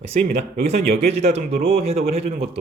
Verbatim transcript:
쓰입니다. 여기서는 여겨지다 정도로 해석을 해주는 것도